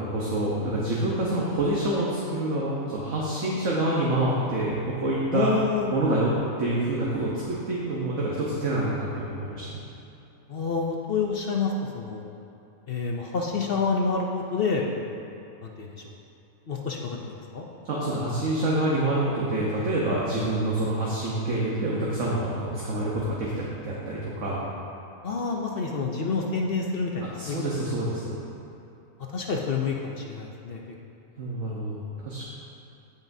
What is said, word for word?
こそ、なんか自分がそのポジションを作る側、その発信者側に回って、こういったものだよっていうふうなことを作っていくのも、だから一つ手なのかなって思いましたね。ああ、とおっしゃいますと、その、ええ、ま、発信者側に回ることで、なんて言うんでしょう、もう少し伺ってもいいですか？あ、その発信者側に回ることで、例えば自分のその発信経歴でお客様が捕まえることができたりであったりとか、ああ、まさにその自分を宣伝するみたいなあ、感じですか？そうですそうです。あ、確かにそれもいいかもしれないですね、結構。うん、なるほど。確かに。